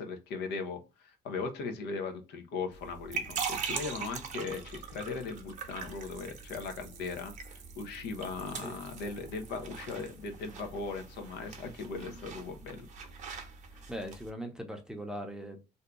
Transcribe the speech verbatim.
perché vedevo, vabbè, oltre che si vedeva tutto il golfo napoletano, si vedevano anche il cratere del vulcano, proprio dove c'era la caldera, usciva sì. del, del, usciva del, del vapore, insomma, anche quello è stato un po' bello. Beh, sicuramente particolare